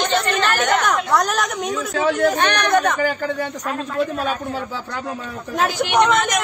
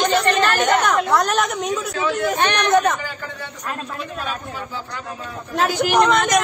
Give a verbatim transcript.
వినాలి కదా, వాళ్ళలాగా మేము కూడా నడుచుకోవాలి.